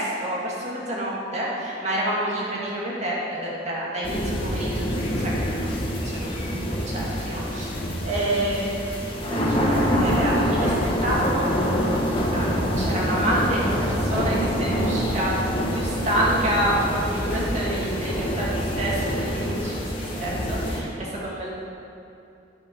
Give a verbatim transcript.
presto, verso mezzanotte, ma eravamo lì praticamente eh, da, da inizio pomeriggio, sempre concerti, no? E, era inaspettato, c'era una madre di una persona che se ne è uscita più stanca, probabilmente in realtà di stesso, di stesso, è stato bello.